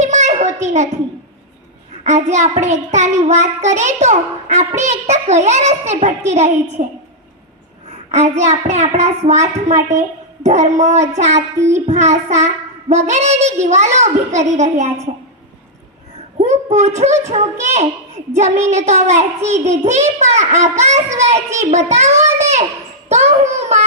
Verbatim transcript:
સીમાય હોતી નથી. આજે આપણે એકતાની વાત કરીએ તો આપણી એકતા કયા રસ્તે ભટકી રહી છે? આજે આપણે આપણા સ્વાર્થ માટે ધર્મ, જાતિ, ભાષા વગેરેની દિવાલો ઊભી કરી રહ્યા છે. હું પૂછું છું કે જમીન તો વહેંચી દીધી, પણ આકાશ વહેંચી બતાવો ને તો હું